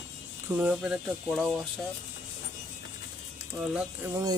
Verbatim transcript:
টুলু ম্যাপের একটা কড়া ওয়াশার লাগ এবং